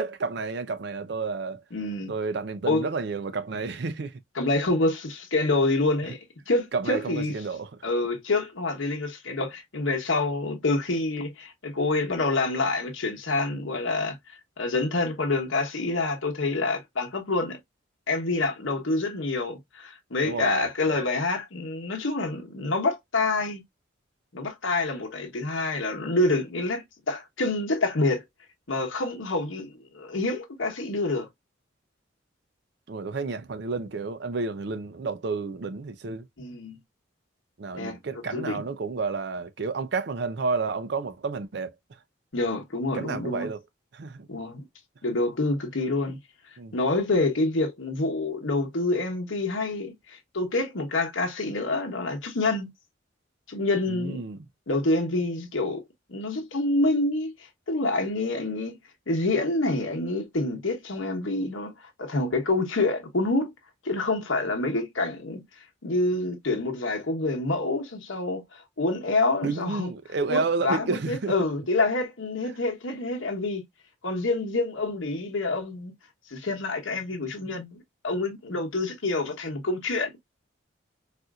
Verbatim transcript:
Cặp này cặp này là tôi là ừ. tôi đặt niềm tin Ôi, rất là nhiều vào cặp này. Cặp này không có scandal gì luôn ấy. Trước cặp trước này không thì, có scandal. Ừ, trước Hoàng Thùy Linh có scandal, nhưng về sau từ khi cô ấy bắt đầu làm lại và chuyển sang gọi là uh, dấn thân qua đường ca sĩ là tôi thấy là đẳng cấp luôn đấy. em vê là đầu tư rất nhiều, mấy Đúng cả rồi. cái lời bài hát nói chung là nó bắt tai, nó bắt tai là một này, thứ hai là nó đưa được cái nét đặc trưng rất đặc biệt mà không hầu như hiếm có ca sĩ đưa được. Rồi tôi thấy nhạc Hoàng Thùy Linh kiểu em vê Hoàng Thùy Linh đầu tư đỉnh thì sư. Ừ. Nào Đẹp, cái cảnh nào đỉnh. Nó cũng gọi là kiểu ông cắt màn hình thôi là ông có một tấm hình đẹp. Dạ, đúng rồi. Cảnh nào cũng vậy luôn. Wow. Được đầu tư cực kỳ luôn. Ừ. Nói về cái việc vụ đầu tư em vê hay, tôi kết một ca ca sĩ nữa đó là Trúc Nhân. Trúc Nhân ừ. đầu tư em vê kiểu nó rất thông minh ý. Tức là anh ấy anh ấy diễn này, anh ấy tình tiết trong em vê nó tạo thành một cái câu chuyện cuốn hút, chứ không phải là mấy cái cảnh như tuyển một vài cô người mẫu xong sau uốn éo sau eo eo là ừ tí là hết hết hết hết hết em vê. Còn riêng riêng ông Lý bây giờ ông xem lại các em vê của Trúc Nhân, ông ấy đầu tư rất nhiều và thành một câu chuyện.